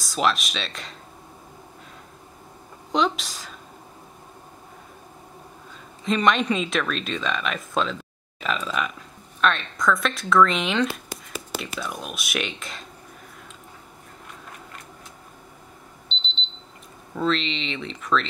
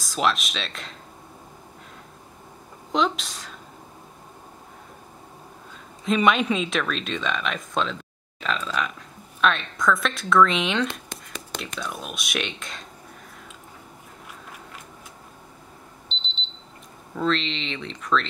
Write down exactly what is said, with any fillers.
swatch stick. Whoops. We might need to redo that. I flooded the out of that. All right, perfect green. Give that a little shake. Really pretty.